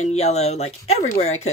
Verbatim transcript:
and yellow like everywhere I could.